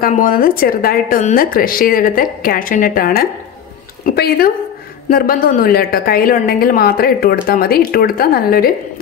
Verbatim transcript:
ക്കാൻ പോകുന്നത് ചെറുതായിട്ടൊന്ന് ക്രഷ് ചെയ്തെടുത്ത കാഷ്യൂ നട്ടാണ്. അപ്പോൾ ഇത് നിർബന്ധമൊന്നുമില്ല കേട്ടോ, കയ്യിലുണ്ടെങ്കിൽ മാത്രം ഇട്ട് കൊടുത്താൽ മതി. ഇട്ട് കൊടുത്താൽ നല്ലൊരു